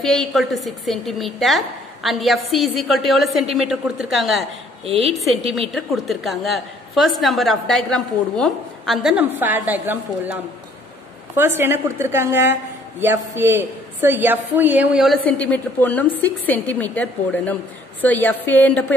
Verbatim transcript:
A equal to six centimeter and F C is equal to எவ்வளவு centimetre கொடுத்திருக்காங்க eight centimeter கொடுத்திருக்காங்க. First number of diagram போடுவோம் and then நம்ம fad diagram போடலாம். First என்ன கொடுத்திருக்காங்க F A. So F um A உம் எவ்வளவு centimetre போடணும் six centimeter போடணும். So F A என்ற